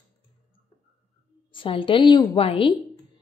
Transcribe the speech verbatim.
So I'll tell you why.